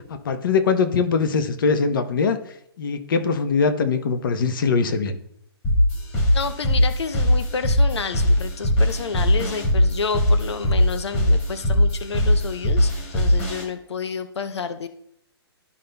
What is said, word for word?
¿A partir de cuánto tiempo dices estoy haciendo apnea? ¿Y qué profundidad también como para decir si lo hice bien? No, pues mira que eso es muy personal, son retos personales. Yo por lo menos a mí me cuesta mucho lo de los oídos, entonces yo no he podido pasar de